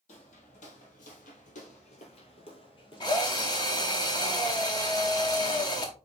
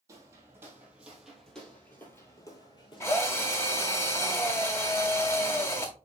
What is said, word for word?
(no speech)